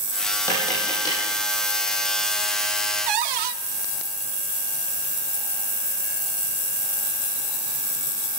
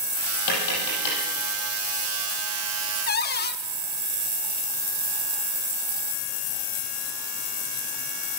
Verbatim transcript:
(no speech)